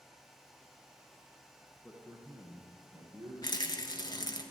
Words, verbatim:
But for him, a beard